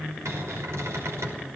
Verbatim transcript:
(no speech)